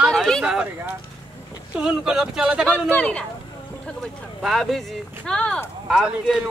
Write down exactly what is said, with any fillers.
तू उनको लोग चला देखा लो भाभी जी। हाँ आपके